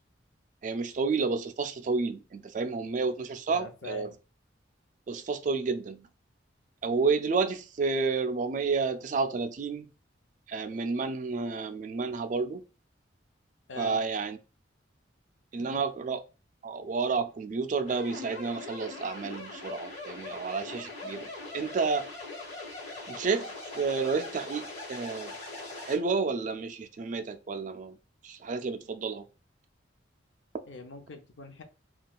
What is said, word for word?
هي مش طويلة بس الفصل طويل، انت فاهم، هم مية واتناشر ساعة آه، فاهم. بس فصل طويل جدا. ودلوقتي في أربعمية وتسعة وتلاتين آه، من من آه، من منها برضو. حلو. فيعني ان انا اقرا واقرا على الكمبيوتر ده بيساعدني ان انا اخلص اعمال بسرعه قدامي او على شاشه كبيره. انت انت شايف آه، رواية التحقيق آه، حلوة ولا مش اهتماماتك، ولا ما مش الحاجات اللي بتفضلها؟ إيه ممكن تكون ح...